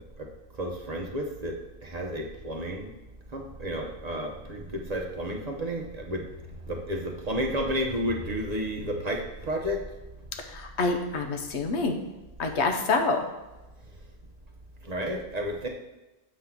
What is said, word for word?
a close friends with that has a plumbing, com- you know, uh, pretty good sized plumbing company. With the, is the plumbing company who would do the, the pipe project? I, I'm assuming. I guess so. Right? I would think.